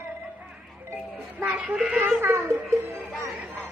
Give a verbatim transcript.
มาคุณแม่ค่ะ